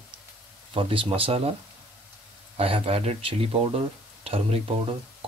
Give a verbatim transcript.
For this masala, I have added chili powder, turmeric powder,